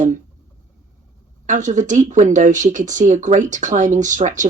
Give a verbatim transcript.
Out of a deep window she could see a great climbing stretch of